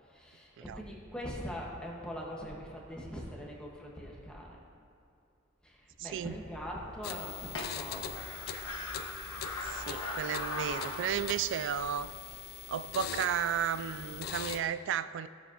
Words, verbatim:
E no. Quindi questa è un po' la cosa che mi fa desistere nei confronti del cane. Sì. Beh, il gatto è un'altra storia. Sì, quello è vero, però invece ho, ho poca mh, familiarità con